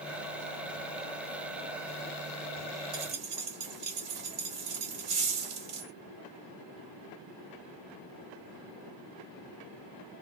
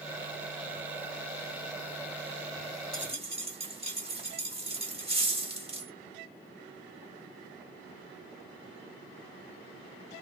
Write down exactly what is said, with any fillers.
(no speech)